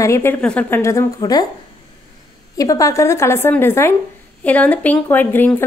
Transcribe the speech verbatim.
நிறைய பேர் ப்ரிஃபர் பண்ணுறதும் கூட. இப்போ பார்க்குறது கலசம் டிசைன். இதில் வந்து பிங்க் ஒயிட் க்ரீன் கலர்